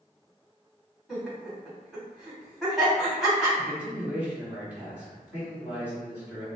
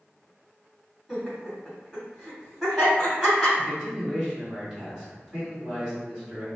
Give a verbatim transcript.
A continuation of our task, fate lies in this direction.